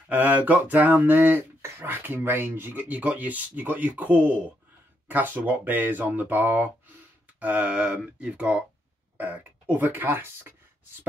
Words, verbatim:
Uh, got down there, cracking range. You got you got your you got your core Castle Rock beers on the bar. Um, you've got uh, other cask.